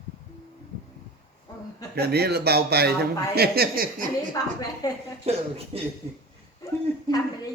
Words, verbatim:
แค่นี้เบาไปใช่ไหมอันนี้เบาไปโอเคทำไป